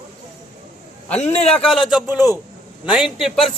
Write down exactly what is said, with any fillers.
అన్ని రకాల జబ్బులు నైంటీ పర్సెంట్